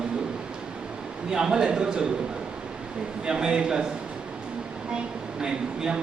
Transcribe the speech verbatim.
మీ అమ్మలు ఎంతవరకు చదువుతున్నారు? మీ అమ్మాయి ఏ క్లాస్? నైన్త్. మీ అమ్మ